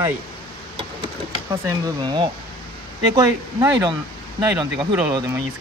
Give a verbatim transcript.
はい、破線部分をでこれナイロンナイロンっていうかフロロでもいいんです